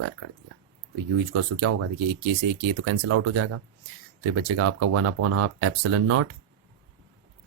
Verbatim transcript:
square कर दिया तो यू इक्वल टू क्या होगा, देखिए एक के से एक के तो कैंसिल आउट हो जाएगा, तो ये बचेगा आपका one upon half epsilon not